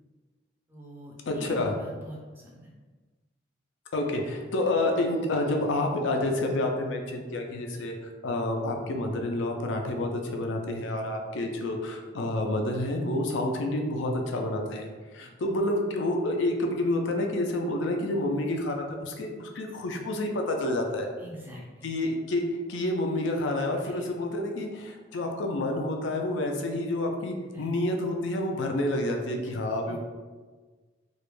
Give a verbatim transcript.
तो ये अच्छा। अ, बहुत पसंद है। ओके। तो अ, इन अ, जब आप अ, जैसे अभी आपने मेंशन किया कि जैसे अ, आपके मदर इन लॉ पराठे बहुत अच्छे बनाते हैं और आपके जो अ, मदर हैं वो साउथ इंडियन बहुत अच्छा बनाते हैं। तो मतलब कि वो अ, एक कभी-कभी होता है ना कि जैसे हम बोलते हैं ना कि जो मम्मी के खाना होता है उसके उसकी खुशबू से ही पता चल जाता है कि एग्ज़ैक्टली। ये कि कि ये मम्मी का खाना है और फिर उसे बोलते हैं ना कि जो आपका मन होता है वो वैसे ही जो आपकी राइट। नीयत होती है वो भरने लग जाती है कि हाँ, अभी